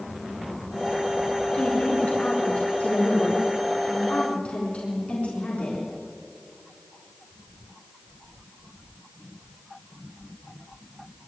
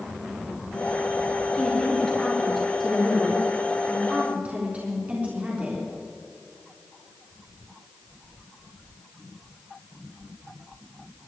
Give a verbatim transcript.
He is named after the river, and often returned empty-handed.